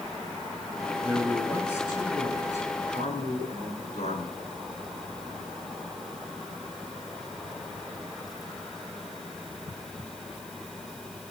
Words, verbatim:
There were once two lords, Conwu and Dharma.